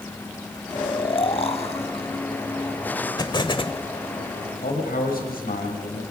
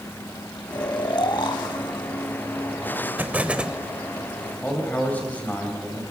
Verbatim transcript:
All the powers of his mind